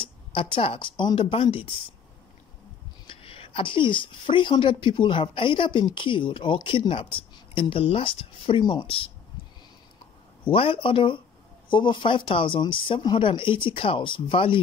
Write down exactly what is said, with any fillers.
attacks on the bandits. At least three hundred people have either been killed or kidnapped in the last three months, while other over five thousand seven hundred eighty cows valued